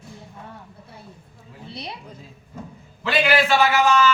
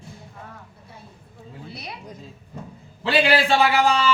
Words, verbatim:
बोले गणेश भगवान।